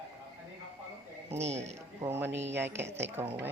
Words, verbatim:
นี่พวงมณียายแกะใส่กล่องไว้